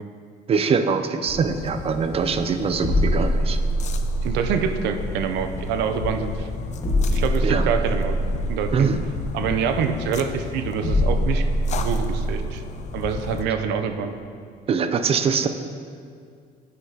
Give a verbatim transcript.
Wie viele Maut gibt es denn in Japan? In Deutschland sieht man so gut wie gar nicht. In Deutschland gibt es gar keine Maut. Die alle Autobahnen sind... Ich glaube, es gibt ja. gar keine Maut in Deutschland. Mhm. Aber in Japan gibt es relativ viele. Das ist auch nicht so günstig. Aber es ist halt mehr auf den Autobahnen. Läppert sich das dann?